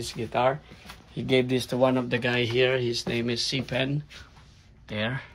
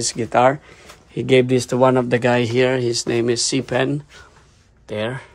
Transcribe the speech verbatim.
This guitar, he gave this to one of the guy here. His name is C-Pen. There.